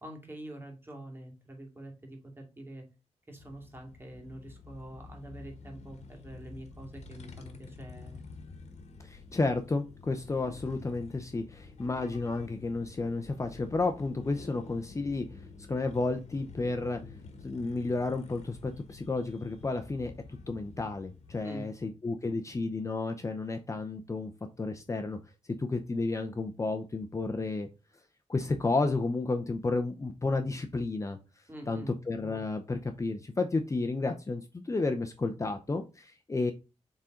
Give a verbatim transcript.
ho anche io ragione, tra virgolette, di poter dire che sono stanca e non riesco ad avere il tempo per le mie cose che mi fanno piacere. Certo, questo assolutamente sì. Immagino anche che non sia, non sia facile, però appunto questi sono consigli, secondo me, volti per migliorare un po' il tuo aspetto psicologico, perché poi alla fine è tutto mentale, cioè Mm, sei tu che decidi, no? Cioè non è tanto un fattore esterno, sei tu che ti devi anche un po' autoimporre queste cose, o comunque autoimporre un, un po' una disciplina, mm, tanto mm. per, eh, per capirci. Infatti io ti ringrazio innanzitutto di avermi ascoltato e